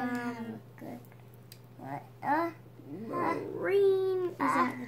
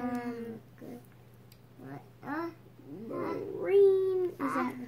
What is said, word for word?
Um, good. What? Uh, green. Is that